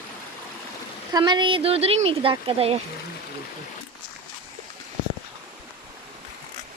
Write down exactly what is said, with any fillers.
Kamerayı durdurayım mı iki dakika dayı?